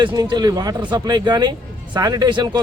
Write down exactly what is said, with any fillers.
నుంచి water supply కానీ sanitation